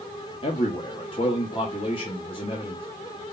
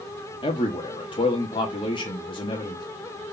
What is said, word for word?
Everywhere a toiling population was evident.